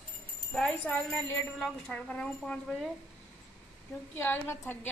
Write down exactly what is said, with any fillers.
Guys आज मैं late vlog start कर रहा हूँ पाँच बजे, क्योंकि आज मैं थक गया।